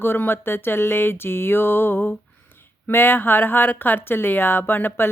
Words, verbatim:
ਗੁਰਮਤਿ ਚੱਲੇ ਜੀਓ। ਮੈਂ ਹਰ ਹਰ ਖਰਚ ਲਿਆ ਬਨ